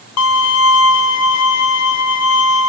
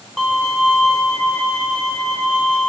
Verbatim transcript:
(no speech)